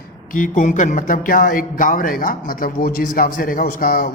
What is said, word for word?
कि कोंकण मतलब क्या एक गांव रहेगा, मतलब वो जिस गांव से रहेगा उसका